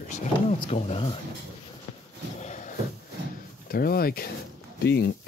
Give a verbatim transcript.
I don't know what's going on. They're like being